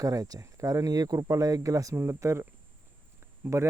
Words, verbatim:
करायचं आहे. कारण एक रुपयाला एक ग्लास म्हणलं तर बऱ्याच